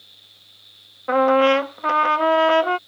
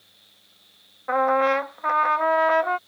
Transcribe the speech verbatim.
(no speech)